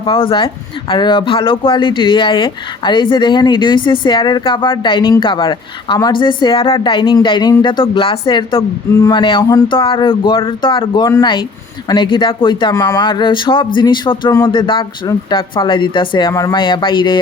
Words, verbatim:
পাওয়া যায় আর ভালো কোয়ালিটির আয়ে। আর এই যে দেখেন এটি হচ্ছে চেয়ারের কাভার, ডাইনিং কাভার। আমার যে চেয়ার আর ডাইনিং ডাইনিংটা তো গ্লাসের, তো মানে এখন তো আর গড় তো আর গড় নাই, মানে কিটা কইতাম, আমার সব জিনিসপত্রের মধ্যে দাগ টাগ ফালাই দিতেছে আমার মায়া বাইরে।